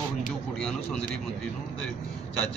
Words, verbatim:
rendu kuliah nu sondiri menteri nu